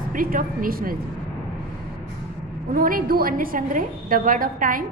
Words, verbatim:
Spirit of nationalism. उन्होंने दो अन्य संग्रह द वर्ड ऑफ टाइम